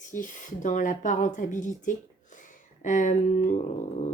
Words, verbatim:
actif dans la parentabilité. Euh,